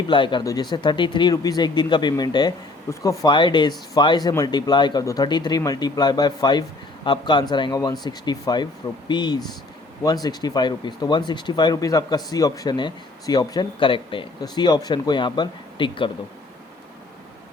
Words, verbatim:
Multiply कर दो, जैसे थर्टी थ्री रुपीज़ एक दिन का पेमेंट है, उसको फाइव डेज फाइव से मल्टीप्लाई कर दो, thirty three multiply by five, आपका आंसर आएगा one sixty five rupees, one sixty five rupees. तो वन सिक्सटी फाइव रुपीज़ आपका सी ऑप्शन है, सी ऑप्शन करेक्ट है। तो सी ऑप्शन को यहाँ पर टिक कर दो।